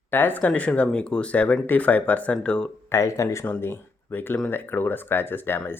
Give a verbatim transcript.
Tyres కండిషన్గా మీకు seventy five percent tyre condition ఉంది. Vehicle మీద ఎక్కడ కూడా స్క్రాచెస్ డ్యామేజెస్